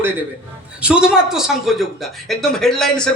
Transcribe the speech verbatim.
করে দেবেন শুধুমাত্র সাংখ্যযোগটা একদম হেডলাইন্স